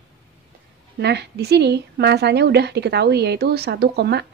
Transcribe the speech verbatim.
Nah, di sini masanya udah diketahui yaitu satu koma